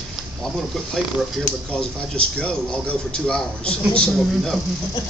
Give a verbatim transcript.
I'm going to put paper up here because if I just go, I'll go for two hours, so some of you know.